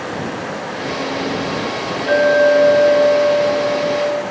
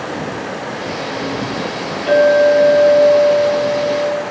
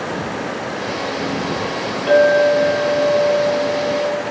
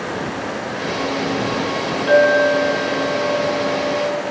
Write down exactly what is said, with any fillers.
(no speech)